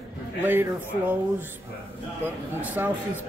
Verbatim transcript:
later flows, but in southeast